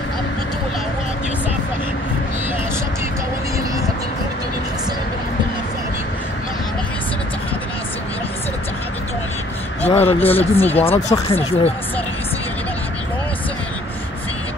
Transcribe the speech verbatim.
البطولة وبيصافح شقيق ولي العهد الأردني الحسين بن عبد الله الثاني مع رئيس الاتحاد الآسيوي رئيس الاتحاد الدولي. ظاهر الليلة دي مباراة مسخنة شوية.